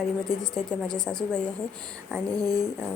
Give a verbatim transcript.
साडीमध्ये दिसत आहेत त्या माझ्या सासूबाई आहे आणि हे